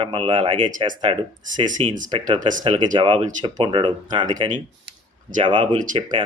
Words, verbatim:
కార్యక్రమంలో అలాగే చేస్తాడు. శశి ఇన్స్పెక్టర్ ప్రశ్నలకు జవాబులు చెప్పుండడు, అందుకని జవాబులు చెప్పే